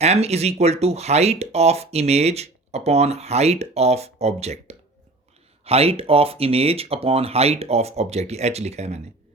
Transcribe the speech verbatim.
M is equal to height of image upon height of object. height of image upon height of object, ये H लिखा है मैंने.